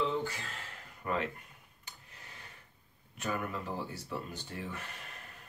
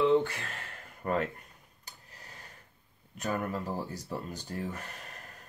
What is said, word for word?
Okay, right. Try and remember what these buttons do.